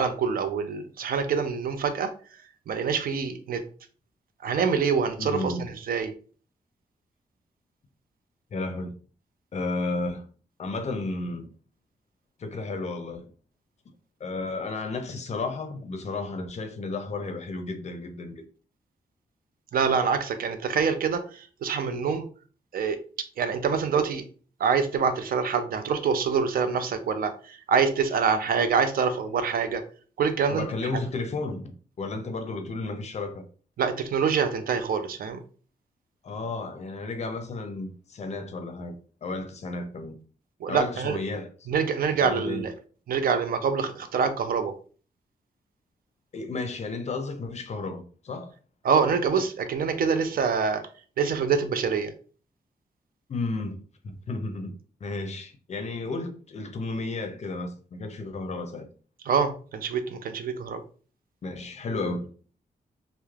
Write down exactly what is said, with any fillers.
العالم كله او صحينا كده من النوم فجأة ما لقيناش فيه نت، هنعمل ايه وهنتصرف اصلا مم. ازاي؟ يا لهوي. آه، عامة فكرة حلوة والله. آه، أنا عن نفسي الصراحة بصراحة أنا شايف إن ده حوار هيبقى حلو جدا جدا جدا. لا لا، انا عكسك. يعني تخيل كده تصحى من النوم، آه، يعني انت مثلا دلوقتي عايز تبعت رسالة لحد، هتروح توصل له الرسالة بنفسك، ولا عايز تسأل عن حاجة، عايز تعرف اخبار حاجة، كل الكلام ده هبقى انت أكلمه في بتعمله. التليفون، ولا أنت برضو بتقول إن مفيش شبكة؟ لا، التكنولوجيا هتنتهي خالص، فاهم؟ آه يعني رجع مثلا تسعينات ولا حاجة، أوائل التسعينات كمان، أوائل لا، نر- التسعميات. نرجع نرجع ولا إيه؟ لل... نرجع لما قبل اختراع الكهرباء. إيه، ماشي، يعني أنت قصدك مفيش كهرباء صح؟ اه، نرجع. بص، اكننا كده لسه لسه في بداية البشرية. امم ماشي، يعني قلت ال تمنميات كده مثلا ما كانش في كهرباء ساعتها. اه، ما كانش فيه ما كانش فيه كهرباء. ماشي، حلو قوي.